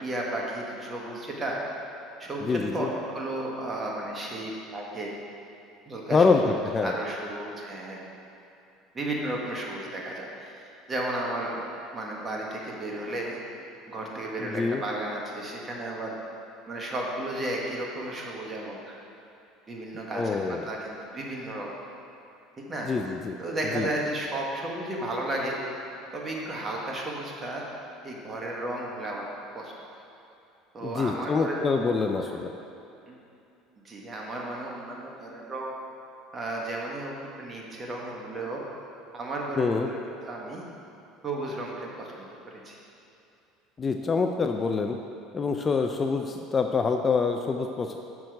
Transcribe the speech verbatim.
টিয়া পাখি সবুজ যেটা, জি, সবুজের জি, জি। তো অনেকগুলো আ মানে শেপ থাকে। হালকা ধরন সবুজ, থাকে, হ্যাঁ। গাঢ় সবুজ, হ্যাঁ, বিভিন্ন রকমের সবুজ দেখা যায়। যেমন আমার মানে বাড়ি থেকে বের হলে, ঘর থেকে বের হলে জি। একটা বাগান আছে। সেখানে আবার মানে সবগুলো যে একই রকমের সবুজ এমন না। বিভিন্ন গাছের ও! পাতা কিন্তু বিভিন্ন রকম। ঠিক না? জি, জি, জি, তো দেখা জি। যায় যে সব সবুজই ভালো লাগে। তবে একটু হালকা সবুজটা এই ঘরের রং হলে আমার খুব পছন্দ। তো জি, আমার ঘরে চমৎকার যেমন বললেন আসলে। হুম, জি, আমার মানে অন্যান্য ঘরের রং আ যেমনই হোক একটু নীলচে রঙের হলেও আমার ঘরের হুম। মধ্যে কিন্তু আমি সবুজ রংটাই পছন্দ করেছি। জি, চমৎকার বললেন এবং স সবুজটা আপনার হালকা সবুজ পছন্দ।